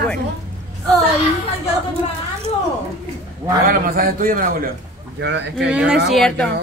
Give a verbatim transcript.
Bueno. Ay, ya tomando. Guau, la masada es tuya, me la volvió. Yo, es que mm, yo no es cierto. Hago, yo